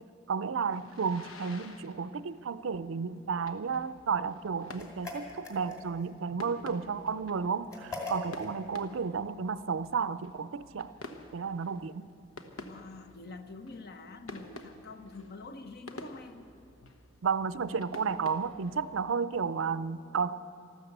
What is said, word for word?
Có nghĩa là thường chị thấy những chuyện cổ tích ấy, hay kể về những cái uh, gọi là kiểu những cái kết thúc đẹp rồi những cái mơ tưởng cho con người đúng không? Còn cái cô này cô ấy kể ra những cái mặt xấu xa của chuyện cổ tích chị ạ. Thế là nó nổi tiếng. Wow, vậy là kiểu như là người thành công thường có lối đi riêng đúng không em? Vâng, nói chung là chuyện của cô này có một tính chất nó hơi kiểu uh, có